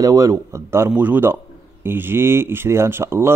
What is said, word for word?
لا والو، الدار موجوده، يجي يشريها ان شاء الله.